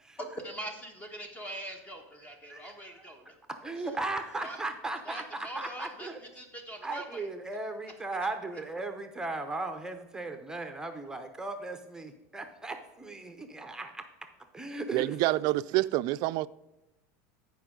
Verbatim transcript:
In my seat, looking at your ass go, because goddamn, I'm ready to go. Let's get this bitch on the I do it every time. I do it every time. I don't hesitate at nothing. I'll be like, oh, that's me. That's me. Yeah, you got to know the system. It's almost